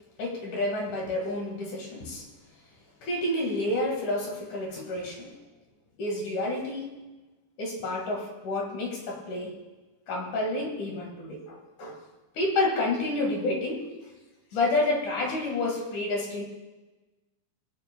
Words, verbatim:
yet driven by their own decisions, creating a layered philosophical exploration. Is duality is part of what makes the play compelling even today. People continue debating whether the tragedy was predestined